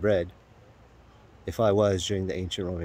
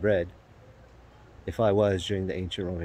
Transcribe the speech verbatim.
bread if I was during the ancient Roman